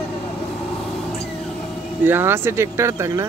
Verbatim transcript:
यहाँ से ट्रैक्टर तक ना